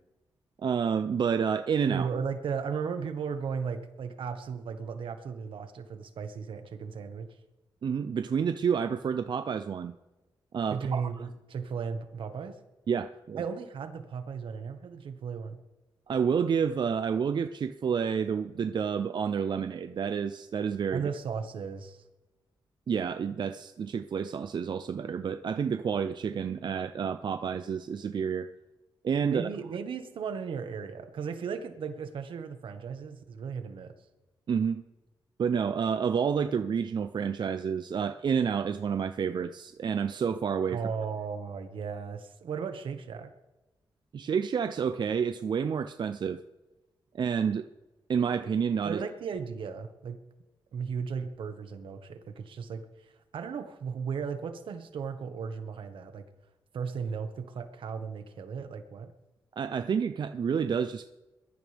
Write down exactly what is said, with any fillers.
Uh, but uh, in and Ooh, or out. like the I remember when people were going like like absolute like lo- they absolutely lost it for the spicy sa- chicken sandwich Mhm. Between the two, I preferred the Popeyes one. Uh, between Chick-fil-A and Popeyes. yeah, I only had the Popeyes one. I never had the Chick-fil-A one. I will give uh, I will give Chick-fil-A the the dub on their lemonade. That is that is very And the good. sauces. Yeah, that's the Chick-fil-A sauce is also better, but I think the quality of the chicken at uh, Popeyes is, is superior. And uh, Maybe maybe it's the one in your area because I feel like it, like especially for the franchises, it's really hit and miss. mhm. But no, uh, of all like the regional franchises, uh, In and Out is one of my favorites, and I'm so far away from Oh yes. What about Shake Shack? it. Shake Shack's okay. It's way more expensive, and in my opinion, But not I as like the idea. Like I'm a huge like burgers and milkshake. Like it's just like I don't know where like what's the historical origin behind that? Like first they milk the cl- cow, then they kill it. Like what? I, I think it ki- really does just